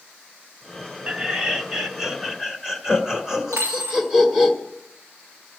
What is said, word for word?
(no speech)